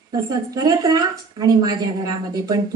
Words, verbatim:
तसंच करत राहा आणि माझ्या घरामध्ये पण